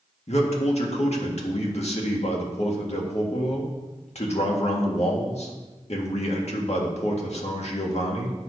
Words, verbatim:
You have told your coachman to leave the city by the Porta del Popolo, to drive round the walls, and re-enter by the Porta San Giovanni?